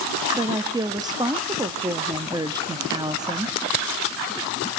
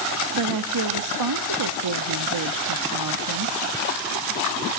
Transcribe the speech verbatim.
but I feel responsible for him, urged Miss Allison.